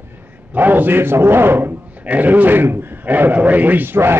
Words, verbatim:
Cause it's a one, and a two, and a three strikes.